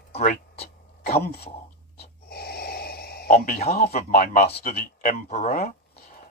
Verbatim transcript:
great comfort. On behalf of my master the Emperor,